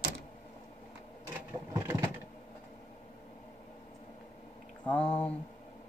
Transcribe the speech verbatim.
Um,